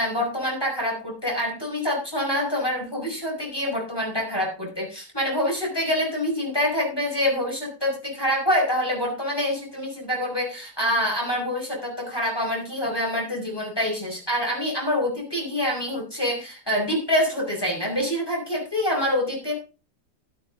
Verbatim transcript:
বর্তমানটা খারাপ করতে, আর তুমি চাচ্ছ না তোমার ভবিষ্যতে গিয়ে বর্তমানটা খারাপ করতে। মানে ভবিষ্যতে গেলে তুমি চিন্তায় থাকবে যে ভবিষ্যৎটা যদি খারাপ হয় তাহলে বর্তমানে এসে তুমি চিন্তা করবে আহ আমার ভবিষ্যৎটা তো খারাপ, আমার কি হবে, আমার তো জীবনটাই শেষ। আর আমি আমার অতীতে গিয়ে আমি হচ্ছে ডিপ্রেসড হতে চাই না। বেশিরভাগ ক্ষেত্রেই আমার অতীতে